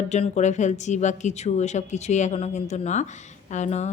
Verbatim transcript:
অর্জন করে ফেলছি বা কিছু, এসব কিছুই এখনও কিন্তু না। এখনও